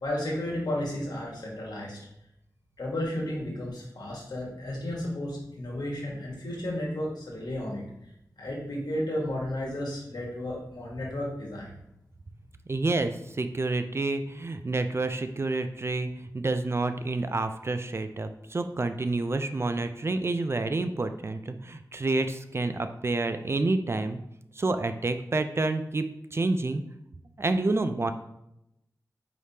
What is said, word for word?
While security policies are centralized, troubleshooting becomes faster. S D N supports innovation and future networks rely on it. It, be- it uh, modernizes network, mo- network design. Yes, security, network security does not end after setup. So, continuous monitoring is very important. Threats can appear anytime. So, attack pattern keep changing, and you know, mo-